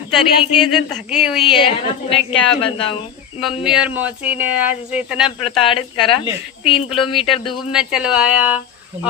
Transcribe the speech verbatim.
तरीके से थकी हुई है, मैं क्या बताऊं। मम्मी और मौसी ने आज इसे इतना प्रताड़ित करा, तीन किलोमीटर धूप में चलवाया